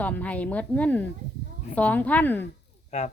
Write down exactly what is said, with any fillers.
ซ่อมให้เมิดเงินสองพันครับ